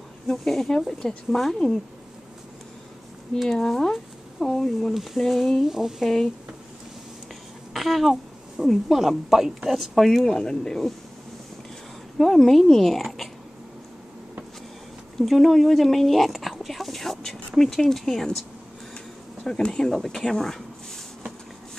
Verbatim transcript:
You can't have it, that's mine. Yeah. Oh, you wanna play? Okay. Ow! You wanna bite, that's all you wanna do. You're a maniac. Did you know you was a maniac? Ouch, ouch, ouch. Let me change hands so I can handle the camera.